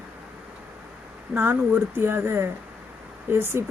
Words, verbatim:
நான் ஒருத்தியாக ஏசி